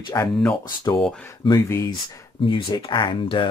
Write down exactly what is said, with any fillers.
and not store movies, music and uh,